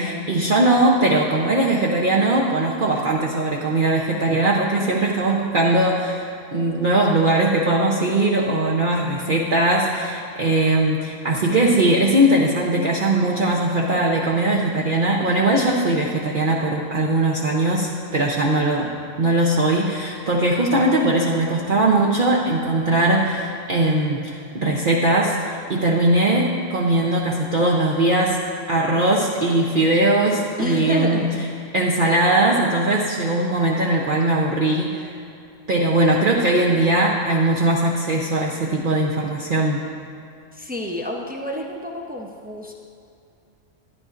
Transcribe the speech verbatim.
Y yo no, pero como él es vegetariano, conozco bastante sobre comida vegetariana porque siempre estamos buscando mm, nuevos lugares que podamos ir o nuevas recetas. Eh, así que sí, es interesante que haya mucha más oferta de comida vegetariana. Bueno, igual yo fui vegetariana por algunos años, pero ya no lo, no lo soy, porque justamente por eso me costaba mucho encontrar em, recetas y terminé comiendo casi todos los días arroz y fideos y em, ensaladas. Entonces llegó un momento en el cual me aburrí, pero bueno, creo que hoy en día hay mucho más acceso a ese tipo de información. Sí, aunque igual es un poco confuso